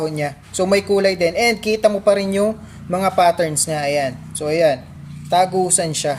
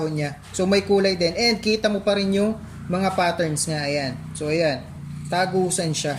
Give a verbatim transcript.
niya. So may kulay din. And kita mo pa rin yung mga patterns niya. Ayan. So ayan. Tagusan siya.